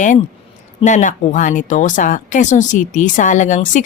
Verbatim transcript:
na nakuha nito sa Quezon City sa halagang